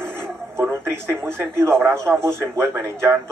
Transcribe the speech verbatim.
Con un triste y muy sentido abrazo, ambos se envuelven en llanto.